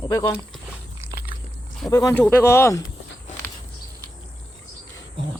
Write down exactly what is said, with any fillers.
오백 원. 오백 원 줘, 오백 원.